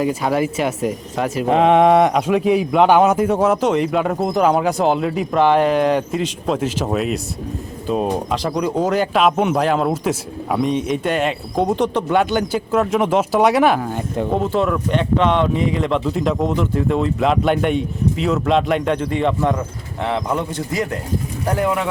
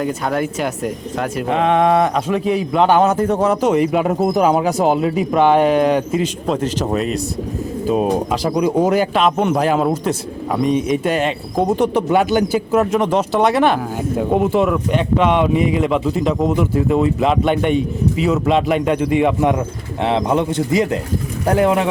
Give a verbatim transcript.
ছাড়ার ইচ্ছা আছে? আসলে কি এই ব্লাড আমার হাতেই তো করা, তো এই ব্লাডের কবুতর আমার কাছে অলরেডি প্রায় তিরিশ পঁয়ত্রিশটা হয়ে গেছে। তো আশা করি ওর একটা আপন ভাই আমার উঠতেছে। আমি এইটা কবুতর তো ব্লাড লাইন চেক করার জন্য দশটা লাগে না, কবুতর একটা নিয়ে গেলে বা দু তিনটা কবুতর ওই ব্লাড লাইনটাই পিওর ব্লাড লাইনটা যদি আপনার ভালো কিছু দিয়ে দেয় তাহলে অনেক